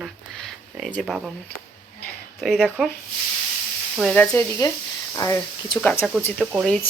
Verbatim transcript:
এই যে বাবা মা। তো এই দেখো হয়ে গেছে এদিকে, আর কিছু কাচাকুচি তো করেইছি।